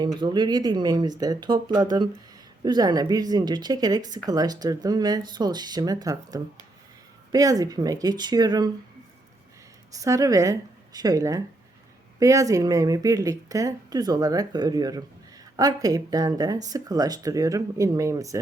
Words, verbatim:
ilmeğimiz oluyor. yedi ilmeğimizi de topladım. Üzerine bir zincir çekerek sıkılaştırdım ve sol şişime taktım. Beyaz ipime geçiyorum. Sarı ve şöyle beyaz ilmeğimi birlikte düz olarak örüyorum. Arka ipten de sıkılaştırıyorum ilmeğimizi.